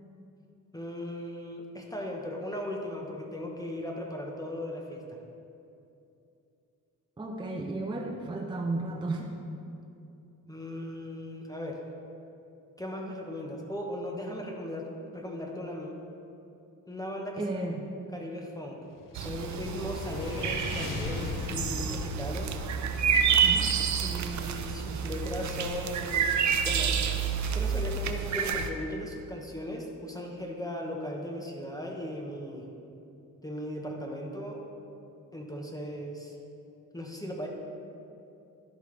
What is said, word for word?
Mm, está bien, pero una última porque tengo que ir a preparar todo lo de la fiesta. Ok, igual falta un rato. Mm, a ver, ¿qué más me recomiendas? O, o no, déjame recomendar, recomendarte una a mí. Una banda que se llama Eh, Caribe Funk. Son ritmos alegres, caribeños y musicales. Y sus letras son, bueno, es que no sabía cómo decirlo porque muchas de sus canciones usan jerga local de mi ciudad y de mi, de mi departamento. Entonces, no sé si lo,